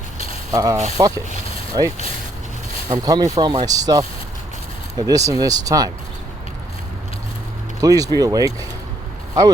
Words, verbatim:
uh, fuck it, right? I'm coming from my stuff at this and this time. Please be awake.